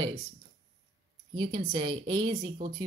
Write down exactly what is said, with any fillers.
ways. You can say A is equal to